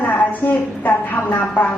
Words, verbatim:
อาชีพการทำนาปรัง